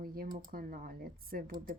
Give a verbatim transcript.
моєму каналі. Це буде